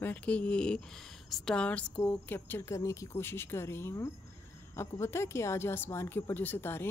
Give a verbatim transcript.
बैठ के ये स्टार्स को कैप्चर करने की कोशिश कर रही हूँ। आपको पता है कि आज आसमान के ऊपर जो सितारे